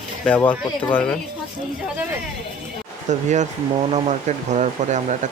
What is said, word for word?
ব্যবহার করতে পারবেন। তো ভিউয়ার্স, মোহনা মার্কেট ঘোরার পরে আমরা একটা